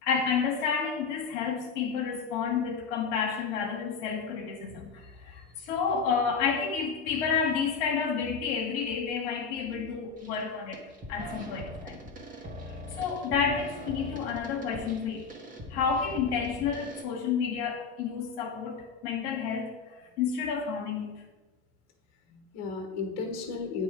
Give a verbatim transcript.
And understanding this helps people respond with compassion rather than self criticism. So uh, I think if people are these kind of guilty every day, they might be able to work on it at some point of time. So that brings me to another question for you. How can intentional social media use support mental health instead of harming it? Yeah, intentional